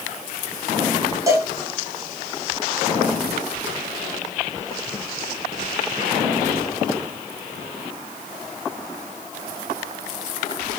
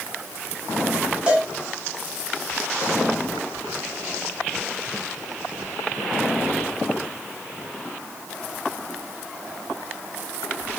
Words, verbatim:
(no speech)